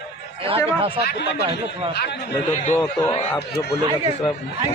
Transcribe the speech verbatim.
नहीं तो दो तो आप जो बोलेगा दूसरा